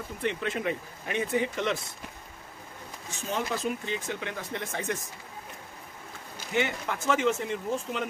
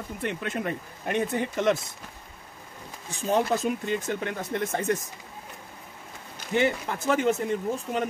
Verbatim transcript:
तुमचं इम्प्रेशन राहील. आणि ह्याचे हे कलर्स स्मॉल पासून थ्री एक्सेल पर्यंत असलेले सायझेस. हे पाचवा दिवस आहे, मी रोज तुम्हाला